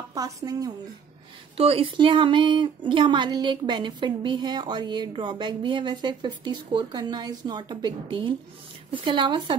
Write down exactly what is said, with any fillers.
आप पास नहीं होंगे। तो इसलिए हमें ये हमारे लिए एक बेनिफिट भी है और ये ड्रॉबैक भी है। वैसे फिफ्टी स्कोर करना is not a big deal. उसके अलावा